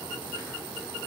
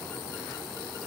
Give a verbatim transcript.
(no speech)